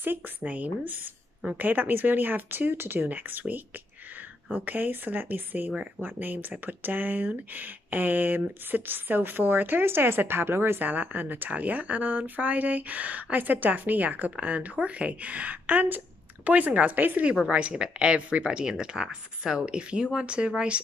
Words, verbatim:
six names. Okay, that means we only have two to do next week. Okay, so let me see where what names I put down. Um, so, so for Thursday, I said Pablo, Rosella, and Natalia. And on Friday, I said Daphne, Jakob, and Jorge. And boys and girls, basically we're writing about everybody in the class. So if you want to write